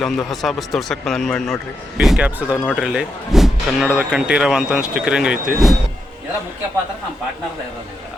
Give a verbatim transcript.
ಇದೊಂದು ಹೊಸ ಬಸ್ ತೋರ್ಸಕ್ಕೆ ಬಂದ ಮಾಡಿ ನೋಡ್ರಿ. ಬಿಲ್ ಕ್ಯಾಪ್ಸ್ ಅದಾವ ನೋಡ್ರಿ. ಇಲ್ಲಿ ಕನ್ನಡದ ಕಂಠೀರವ ಅಂತ ಸ್ಟಿಕರಿಂಗ್ ಐತಿ. ಮುಖ್ಯ ಪಾತ್ರ ನಮ್ಮ ಪಾರ್ಟ್ನರ್ ಇರೋದಿಲ್ಲ.